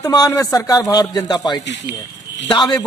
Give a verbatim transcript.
वर्तमान में सरकार भारतीय जनता पार्टी की है। दावे